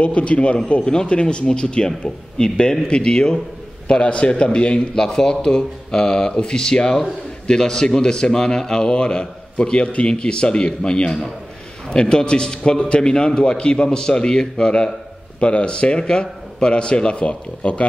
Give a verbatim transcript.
Voy a continuar un poco, no tenemos mucho tiempo. Y Ben pidió para hacer también la foto uh, oficial de la segunda semana ahora, porque él tiene que salir mañana. Entonces, cuando, terminando aquí, vamos a salir para, para cerca para hacer la foto, ¿ok?